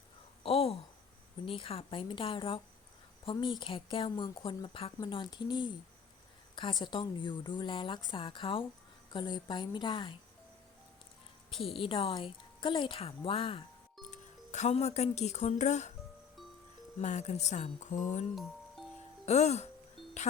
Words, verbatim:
โอ้วันนี้ข้าไปไม่ได้หรอกเพราะมีแขกแก้วเมืองคนมาพักมานอนที่นี่ข้าจะต้องอยู่ดูแลรักษาเขาก็เลยไปไม่ได้ผีอีดอยก็เลยถามว่าเขามากันกี่คนเหรอมากันสามคนเออถ้า